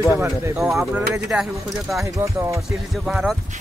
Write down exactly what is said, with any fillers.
তো আপনারা যদি আহিব খোজে তো আহিব তো সিরিজ ভারত